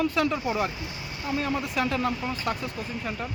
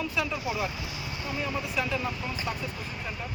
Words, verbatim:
Centre পড়ো আর কি। আমি আমাদের সেন্টার নাম করলাম সাকসেস কোচিং সেন্টার।